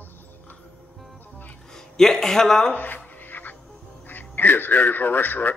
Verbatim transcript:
Yeah, hello? Yes, area for a restaurant.